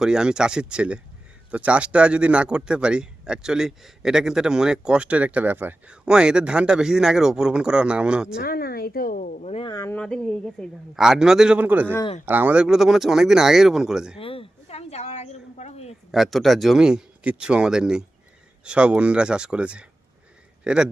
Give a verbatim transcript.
করি, আমি চাষির ছেলে, তো চাষটা যদি না করতে পারি অ্যাকচুয়ালি এটা কিন্তু একটা মনে কষ্টের একটা ব্যাপার। ও এদের ধানটা বেশি দিন আগে রোপণ করার না মনে হচ্ছে? না না, এই তো মানে আট ন দিন হয়ে গেছে এই ধান। আট ন দিন রোপণ করেছে? আর আমাদেরগুলো তো মনে হচ্ছে অনেক দিন আগেই রোপণ করেছে। হ্যাঁ, এটা আমি যাওয়ার আগে রোপণ করা হয়ে গেছে। এতটা জমি কিচ্ছু আমাদের নেই, সব অন্যরা চাষ করেছে। এটা